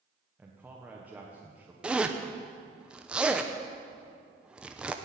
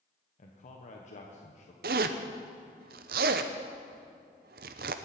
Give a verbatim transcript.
And Comrade Jackson shook his head.